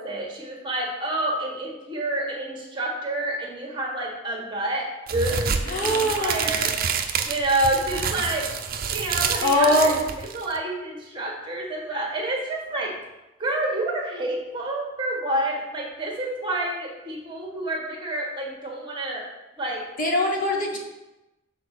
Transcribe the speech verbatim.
it. She was like, oh, if you're an instructor and you have like a gut, you know, she's like, you know, oh. There's a lot of these instructors as well. And it's just like, girl, you are hateful for one. Like, this is why people who are bigger, like, don't want to, like, they don't want to go to the gym.